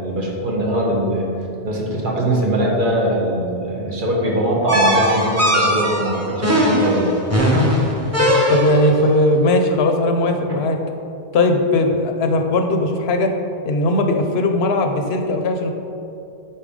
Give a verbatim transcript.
يعني باشوف إن آه ال الناس اللي بتفتح business الملاعب ده ال الشباب بيبقى مقطّع على بعضهم زي ما أنت بتقول ما بياخدش مسؤولية برضه. طب يعني ف ماشي خلاص أنا موافق معاك. طيب أنا برضه باشوف حاجة إن هم بيقفّلوا الملعب بسلك أو كده عشان